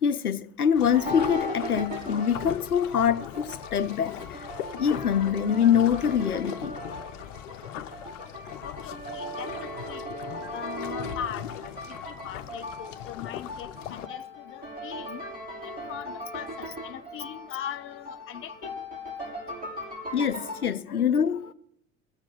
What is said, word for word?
Yes, yes. And once we get attached, it becomes so hard to step back, even when we know the reality. Okay, that's the uh, part, the tricky part. Like uh, the mind gets attached to the feeling and not the person, and a feeling are uh, addictive. Yes, yes. You know,